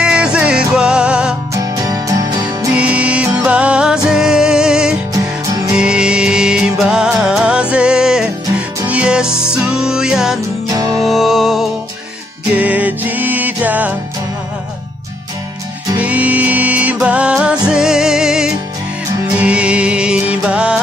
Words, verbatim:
님바세 님바세 예수야뇨 게지자 님바세 님바